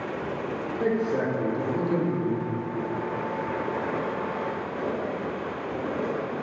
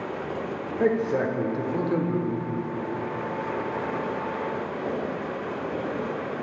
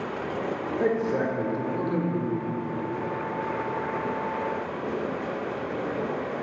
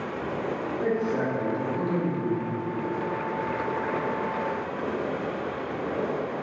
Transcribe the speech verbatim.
Exactly.